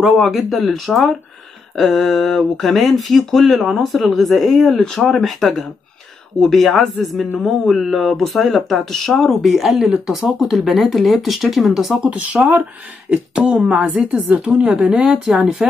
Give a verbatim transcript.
روعة جدا للشعر، آه وكمان في كل العناصر الغذائية اللي الشعر محتاجها، وبيعزز من نمو البصيلة بتاعت الشعر، وبيقلل التساقط. البنات اللي هي بتشتكي من تساقط الشعر، الثوم مع زيت الزيتون يا بنات يعني